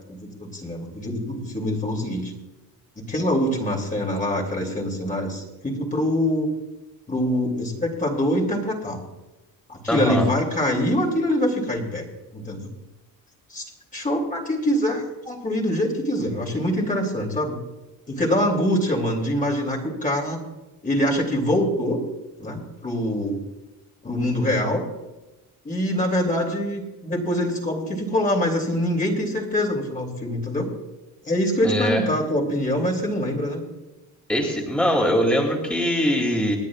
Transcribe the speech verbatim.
quando você leva o título do filme, ele falou o seguinte: aquela última cena lá, aquelas cenas finais, fica pro, pro espectador interpretar. Aquilo ali vai cair ou aquilo ali vai ficar em pé, entendeu? Show para quem quiser concluir do jeito que quiser. Eu achei muito interessante, sabe? Porque dá uma angústia, mano, de imaginar que o cara, ele acha que voltou, né, pro, pro mundo real e, na verdade, depois ele descobre que ficou lá, mas assim, ninguém tem certeza no final do filme, entendeu? É isso que eu ia te É. perguntar, a tua opinião, mas você não lembra, né? Esse, não, eu lembro que